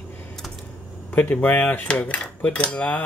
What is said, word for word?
Put the brown sugar, put the lime.